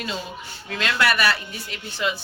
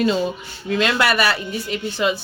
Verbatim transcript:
You know, remember that in this episode